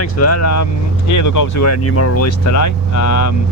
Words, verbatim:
Thanks for that. Um, yeah, look, obviously we got a new model release today. Um,